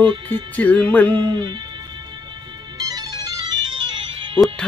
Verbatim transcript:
की चिलमन उठा